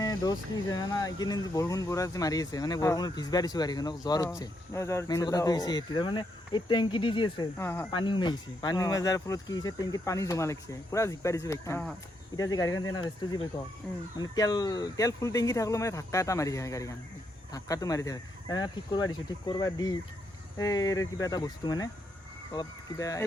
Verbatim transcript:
দোষ কি জানা না এইখিনি বৰষুণ পুৰা যে মাৰি আছে মানে বৰষুণত ভিজবা দিছো গাড়ীখনক জ্বৰ হৈছে মেইন কথা হৈছে এতিয়া মানে এই টেংকি দি যি আছে পানী উমাইছে পানী উমাই যাৰ ফলত কি হৈছে টেংকিত পানী জমা লাগিছে পুৰা জিপা দিছো বাইকখন এতিয়া যে গাড়ীখন যেনা ৰেষ্টটো যি বাইক মানে তেল তেল ফুল টেংকি থাকলো মানে ধাক্কা এটা মাৰি যায় গাড়ীখন ধাক্কাটো মাৰি যায় ঠিক কৰবা দিছো ঠিক কৰবা দি এই কিবা এটা বস্তু মানে অলপ কিবা